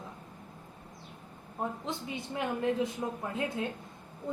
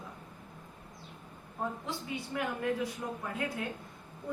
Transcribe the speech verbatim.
और उस बीच में हमने जो श्लोक पढ़े थे